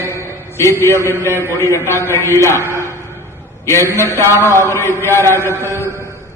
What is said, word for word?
C P എമ്മിന്റെ കൊടി കെട്ടാൻ കഴിയില്ല. എന്നിട്ടാണോ അവർ ഇന്ത്യ രാജ്യത്ത്